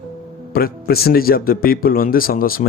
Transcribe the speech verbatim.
percentage of the people வந்து சந்தோஷமாக